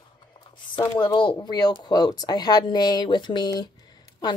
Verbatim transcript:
some little real quotes. I had Nay with me on